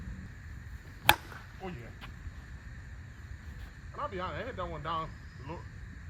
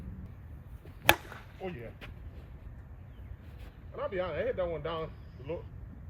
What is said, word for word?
Oh yeah. And I'll be honest, I hit that one down.